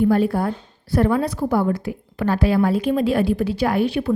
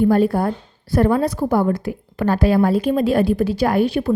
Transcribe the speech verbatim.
ही मालिका सर्वांनाच खूप आवडते, पण आता या मालिकेमध्ये अधिपतीच्या आईची पुन्हा